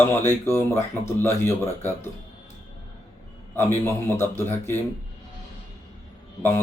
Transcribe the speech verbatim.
আসসালামু আলাইকুম রহমতুল্লাহি ওয়া বারাকাতুহু। আমি মোহাম্মদ আব্দুল হাকিম।